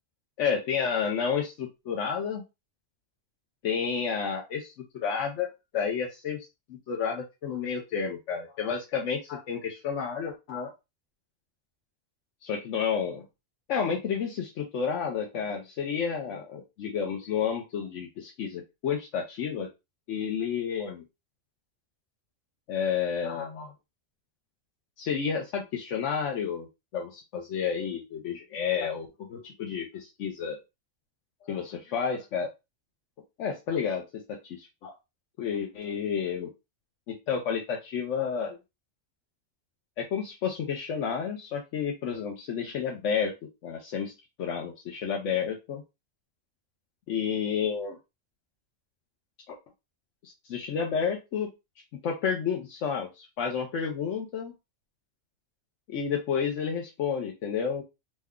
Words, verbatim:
É, tem a não estruturada, tem a estruturada, daí a semi-estruturada fica no meio termo, cara. Que é basicamente você tem um questionário, né? Só que não é um. É, uma entrevista estruturada, cara, seria, digamos, no âmbito de pesquisa quantitativa, ele seria, sabe, questionário para você fazer aí do I B G E ou qualquer tipo de pesquisa que você faz, cara. É, você tá ligado, você é estatístico. E- e- então, qualitativa é como se fosse um questionário, só que, por exemplo, você deixa ele aberto, né, semi-estruturado, você deixa ele aberto e você deixa ele aberto tipo, para pergunta, sei lá, você faz uma pergunta e depois ele responde, entendeu?